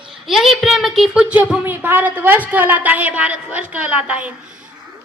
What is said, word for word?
यही प्रेम की पूज्य भूमि भारतवर्ष कहलाता है, भारतवर्ष कहलाता है।